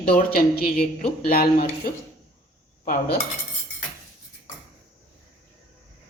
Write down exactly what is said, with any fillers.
દોઢ ચમચી જેટલું લાલ મરચું પાવડર,